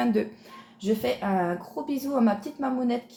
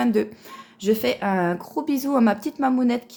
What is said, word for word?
vingt-deux. Je fais un gros bisou à ma petite mamounette qui